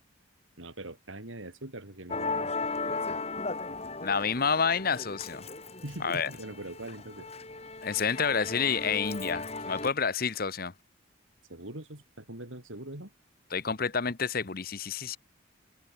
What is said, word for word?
No, pero caña de azúcar, socio. La misma vaina, socio. A ver. Bueno, pero ¿cuál entonces? Estoy entre Brasil y, e India. Me voy por Brasil, socio. ¿Seguro, socio? ¿Estás completamente seguro de eso? Estoy completamente segurísimo.